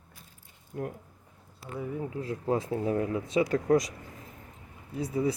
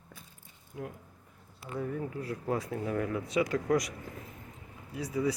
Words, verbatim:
Ну, але він дуже класний на вигляд. Ще також їздили